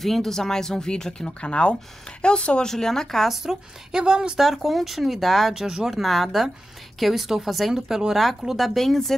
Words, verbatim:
Bem-vindos a mais um vídeo aqui no canal. Eu sou a Juliana Castro e vamos dar continuidade à jornada que eu estou fazendo pelo oráculo da benzedeira.